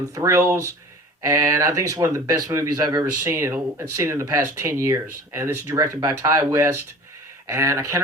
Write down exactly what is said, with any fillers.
thrills, and I think it's one of the best movies I've ever seen and seen in the past ten years. And it's directed by Ty West, and I can't